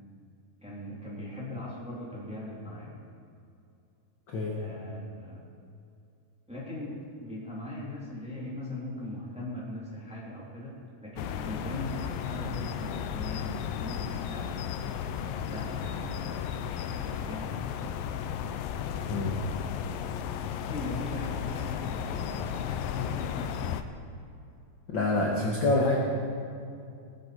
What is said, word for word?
يعني كان بيحب العصفورة دي وكان بيعمل معاها. اوكي. آه لكن بيبقى معايا الناس اللي هي ايه مثلا ممكن مهتمة بنفس الحاجة او كده، لكن مش دايما بتعرف تفهم الناس مهتمة بإيه. لا، يعني مم. في اللي هي حاسسها لا لا، مش مشكلة ولا حاجة.